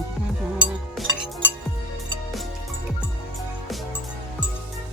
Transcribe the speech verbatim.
(no speech)